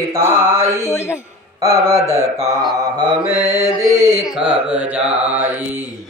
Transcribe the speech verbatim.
ताई अवध काह में देखब जाई।